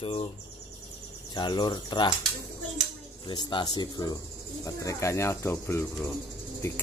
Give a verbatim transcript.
Itu jalur trah prestasi bro, keterikannya double bro.